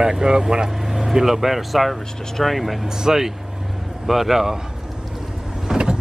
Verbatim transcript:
Back up when I get a little better service to stream it and see. But uh